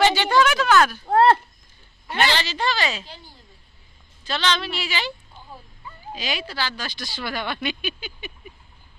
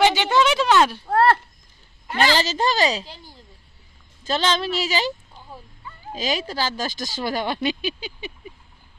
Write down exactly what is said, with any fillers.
এবার যেতে হবে তোমার মেলা যেতে হবে চলো আমি নিয়ে যাই এই তো রাত দশটার সময় যাবানি